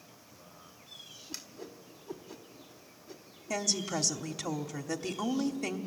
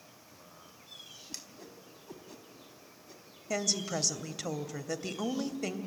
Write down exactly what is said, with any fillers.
Kenzie presently told her that the only thing